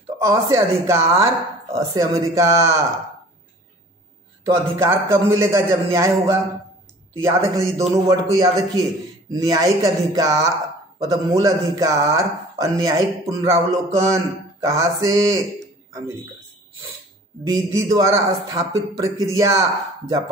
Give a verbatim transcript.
तो अ से अधिकार, अ से अमेरिका। तो अधिकार कब मिलेगा? जब न्याय होगा। तो याद रख लीजिए, दोनों वर्ड को याद रखिए, न्यायिक अधिकार मतलब मूल अधिकार और न्यायिक पुनरावलोकन। कहाँ से? अमेरिका से। विधि द्वारा स्थापित प्रक्रिया, जापान।